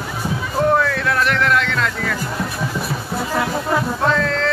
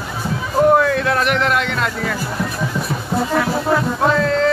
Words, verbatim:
ओए इधर आ जाओ, इधर आगे नाचेंगे।